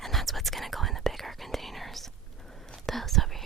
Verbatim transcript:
And that's what's going to go in the bigger containers. Those over here.